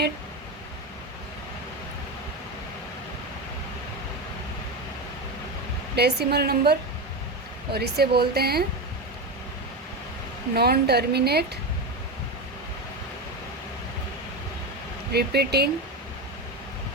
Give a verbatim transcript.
decimal number और इसे बोलते हैं नॉन टर्मिनेट रिपीटिंग